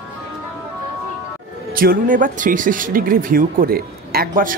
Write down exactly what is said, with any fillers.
চলুন এবার three sixty degree view করে একবার